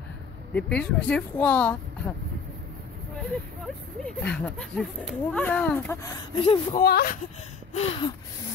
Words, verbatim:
Dépêche-moi, j'ai froid. Ouais, j'ai froid aussi. J'ai froid bien. J'ai froid.